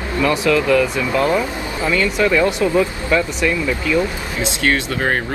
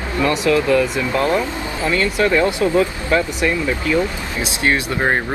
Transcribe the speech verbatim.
And also the Zimbalo. On the inside, they also look about the same when they're peeled. Excuse the very